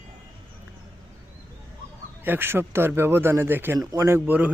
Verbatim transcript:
এক সপ্তাহের ব্যবধানে দেখেন অনেক বড়